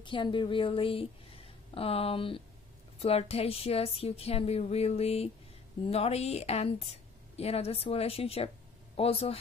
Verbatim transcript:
can be really um, flirtatious, you can be really naughty, and you know this relationship also